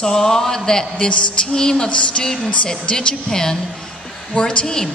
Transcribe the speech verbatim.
saw that this team of students at DigiPen were a team.